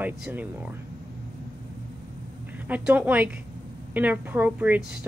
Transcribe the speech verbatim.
fights anymore. I don't like inappropriate stuff.